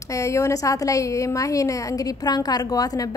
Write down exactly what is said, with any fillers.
የሆነ ሰዓት ላይ ማሂን እንግዲህ ፕራንክ አርገዋት ነበር